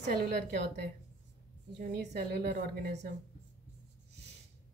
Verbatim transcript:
Cellular क्या होता है? Unicellular organism.